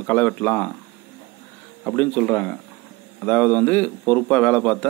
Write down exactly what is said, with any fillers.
களை வெட்டலாம் அப்படின்னு சொல்கிறாங்க. அதாவது வந்து பொறுப்பாக வேலை பார்த்தா